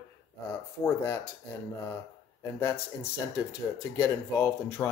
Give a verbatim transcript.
uh, for that, and uh, and that's incentive to to get involved and try.